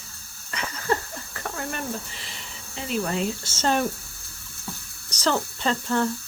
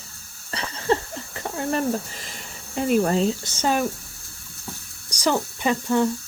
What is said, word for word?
I can't remember. Anyway, so salt, pepper,